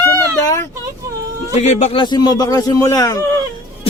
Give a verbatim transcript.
Sunod ha. Sige, baklasin mo, baklasin mo lang.